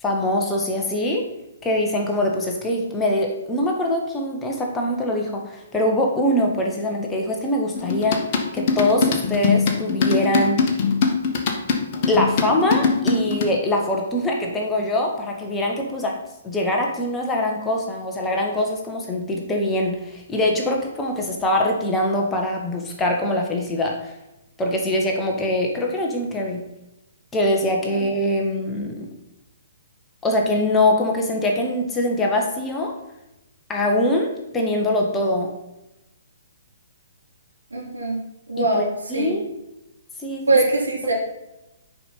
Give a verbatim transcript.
famosos y así, que dicen como de, pues es que me de- no me acuerdo quién exactamente lo dijo, pero hubo uno precisamente que dijo, es que me gustaría que todos ustedes tuvieran la fama y la fortuna que tengo yo para que vieran que pues a- llegar aquí no es la gran cosa, o sea, la gran cosa es como sentirte bien. Y de hecho creo que como que se estaba retirando para buscar como la felicidad, porque sí decía como que, creo que era Jim Carrey, que decía que, mm, o sea, que no, como que sentía que se sentía vacío aún teniéndolo todo. Y pues Wow, sí. sí, sí, Puede que sí justo. sea.